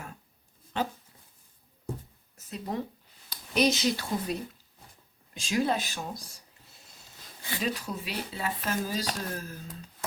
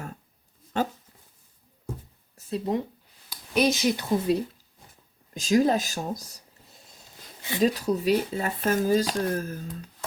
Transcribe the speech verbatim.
Hop, c'est bon. Et j'ai trouvé, j'ai eu la chance de trouver la fameuse... Euh,